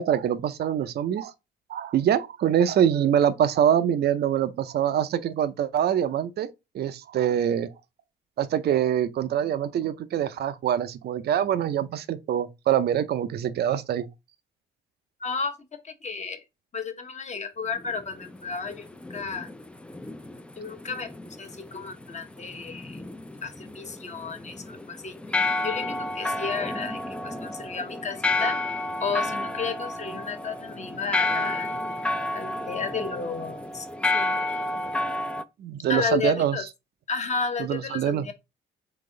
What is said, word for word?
para que no pasaran los zombies. Y ya, con eso, y me la pasaba minando, me la pasaba hasta que encontraba diamante, este, hasta que encontraba diamante yo creo que dejaba de jugar, así como de que, ah, bueno, ya pasé el juego, para mí era como que se quedaba hasta ahí. Ah, fíjate que, pues yo también lo llegué a jugar, pero cuando jugaba yo nunca, yo nunca me puse así como en plan de hacer misiones o algo así. Yo lo único que hacía era de que pues construía mi casita, o si no quería construir una casa me iba a, a la aldea de los... ¿sí? De los aldeanos. De los, ajá, la aldea de los aldeanos.